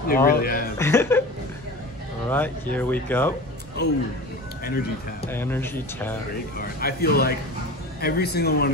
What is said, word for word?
You oh. really have. All right, here we go. Oh, energy tap. Energy tap. Great card. I feel like every single one